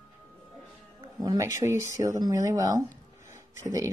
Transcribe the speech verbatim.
You want to make sure you seal them really well so that you